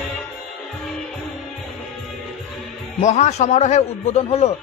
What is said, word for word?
মহা সমারোহে উদ্বোধন হলো